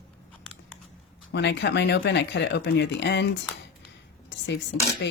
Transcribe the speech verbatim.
When I cut mine open, I cut it open near the end to save some space.